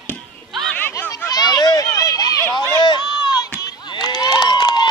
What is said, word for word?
Solid. Solid.